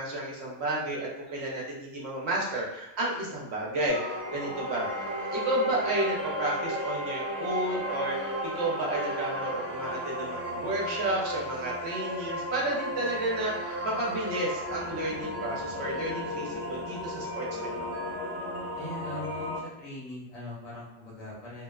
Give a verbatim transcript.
master ang isang bagay at kung kailan natin hindi mamamaster ang isang bagay. Ganito ba? Ikaw ba ay nagpa-practice on your own or ikaw ba ay nagkakaroon o kumakatin ng mga workshops or mga trainings para din talaga na mapabilis ang learning process or learning phase mo dito sa sportsman mo? Ayan, um, sa training, ano, parang kumbaga, para